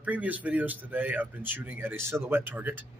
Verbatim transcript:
Previous videos today, I've been shooting at a silhouette target,